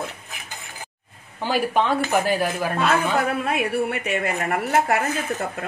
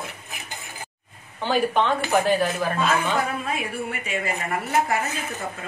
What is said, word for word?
அம்மா இது பாகு பதம் ஏதாவது வரணுமா? பதம்னா எதுவுமே தேவையில்லை. நல்லா கரைஞ்சதுக்கு அப்புறம்